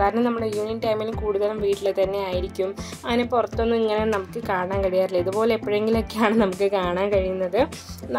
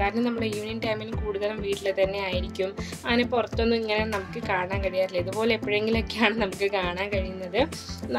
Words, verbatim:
കാരണം നമ്മൾ ഈവനിങ് ടൈമിൽ കൂടുതലും വീട്ടിൽ തന്നെ ആയിരിക്കും, അങ്ങനെ പുറത്തൊന്നും ഇങ്ങനെ നമുക്ക് കാണാൻ കഴിയാറില്ല. ഇതുപോലെ എപ്പോഴെങ്കിലൊക്കെയാണ് നമുക്ക് കാണാൻ കഴിയുന്നത്.